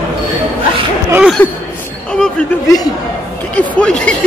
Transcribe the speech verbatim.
Ô, meu filho, o que que foi?